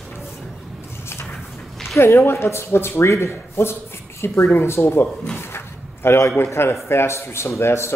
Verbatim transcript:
Yeah, you know what? Let's let's read. Let's keep reading this little book. I know I went kind of fast through some of that stuff.